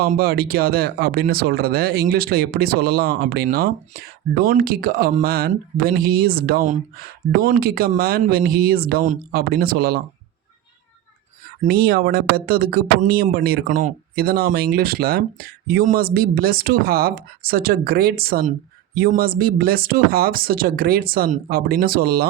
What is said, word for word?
பாம்பை அடிக்காத அப்படின்னு சொல்கிறத இங்கிலீஷில் எப்படி சொல்லலாம் அப்படின்னா, don't kick a man when he is down, don't kick a man when he is down அப்படின்னு சொல்லலாம். நீ அவனை பெற்றதுக்கு புண்ணியம் பண்ணியிருக்கணும். இதை நாம் இங்கிலீஷில் you must be blessed to have such a great Sun, you must be blessed to have such a great Sun அப்படின்னு சொல்லலாம்.